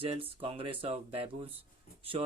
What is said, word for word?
Kangsals, Congress of Baboons,